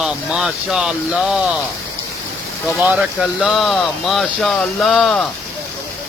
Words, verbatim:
माशाअल्लाह, तबारक अल्लाह, माशाअल्लाह।